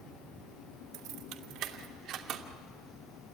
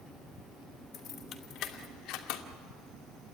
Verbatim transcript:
(no speech)